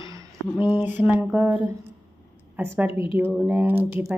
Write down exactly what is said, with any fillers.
मुझे सेमानकर आसबार भिडियो ने उठे